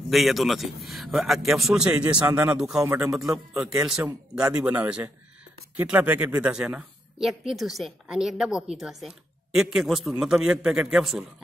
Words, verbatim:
ગઈએ તો નથી. હવે આ કેપ્સ્યુલ છે એ જે સાંધાના દુખાવા માટે મતલબ કેલ્શિયમ ગાદી બનાવે છે, કેટલા પેકેટ પીધા છે એના? એક પીધું છે અને એક ડબ્બો પીધો છે. એક એક વસ્તુ મતલબ એક પેકેટ કેપ્સ્યુલ